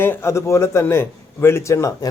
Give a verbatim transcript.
അതുപോലെ തന്നെ വെളിച്ചെണ്ണ